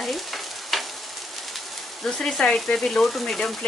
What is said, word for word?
दुसरी साइड पे भी लो टू मीडियम फ्लेम